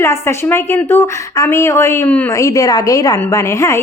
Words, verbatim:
লাস্টার সময় কিন্তু আমি ওই ঈদের আগেই রানবানে হ্যাঁ